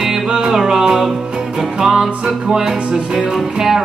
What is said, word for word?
of the consequences he'll carry.